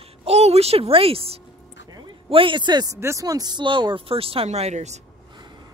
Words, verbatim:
Oh, we should race. Can we? Wait, it says this one's slower, first time riders.